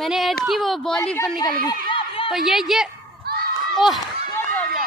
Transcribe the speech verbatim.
मैंने ऐड की, वो बॉल ही ऊपर निकल गई। तो ये ये ओह